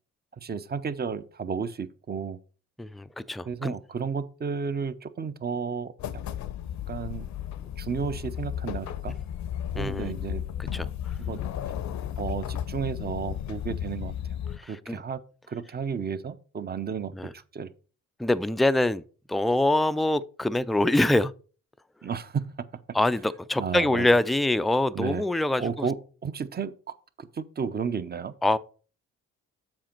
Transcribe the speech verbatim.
사실 사계절 다 먹을 수 있고 음 그쵸. 근 그래서 그런 것들을 쪼끔 더 약간 중요시 생각한다 그럴까? 그래서 음 인제 그쵸. 한번 더 집중해서 보게 되는 것 같아요. 그렇게 근 하 그렇게 하기 위해서 또 만드는 것 같고 네. 축제를. 근데 문제는 너무 금액을 올려요. 아니 너 적당히 아 맞아요. 올려야지 어 너무 네. 올려 어 가지고 거 혹시 태 그 그쪽도 그런 게 있나요? 아